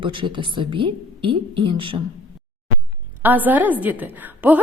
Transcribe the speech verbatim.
Почити собі і іншим. А зараз, діти, пограємо.